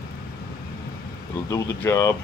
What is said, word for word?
It'll do the job.